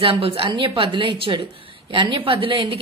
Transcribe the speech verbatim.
Examples అన్య పదులే ఇచ్చాడు. అన్య పదులే ఎందుకు